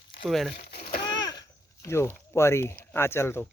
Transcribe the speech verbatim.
તું એને જો પરી આ ચાલતો